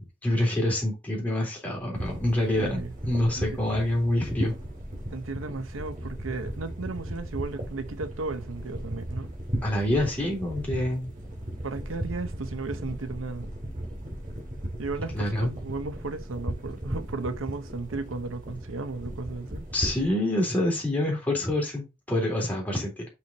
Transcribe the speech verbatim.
Yo prefiero sentir demasiado, ¿no? En realidad, no sé, como alguien muy frío. Sentir demasiado porque no tener emociones igual le, le quita todo el sentido también, ¿no? A la vida sí, como que... ¿Para qué haría esto si no voy a sentir nada? Igual las claro. Cosas movemos por eso, ¿no? Por, por lo que vamos a sentir cuando lo consigamos o cosas así. Sí, o sea, si yo me esfuerzo por, sen- por, o sea, por sentir.